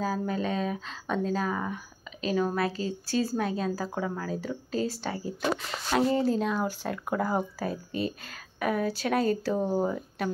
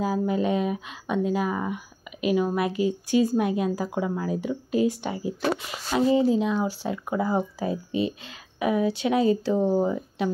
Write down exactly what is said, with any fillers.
ಆದಮೇಲೆ ಒಂದಿನ ಏನು ಮ್ಯಾಗಿ ಚೀಸ್ ಮ್ಯಾಗಿ ಅಂತ ಕೂಡ ಮಾಡಿದರು, ಟೇಸ್ಟ್ ಆಗಿತ್ತು. ಹಾಗೆ ದಿನ ಅವ್ರ ಸೈಡ್ ಕೂಡ ಹೋಗ್ತಾಯಿದ್ವಿ, ಚೆನ್ನಾಗಿತ್ತು ನಮ್ಮ